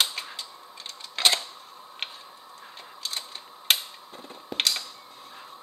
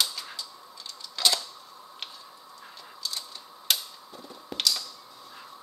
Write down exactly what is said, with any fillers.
(no speech)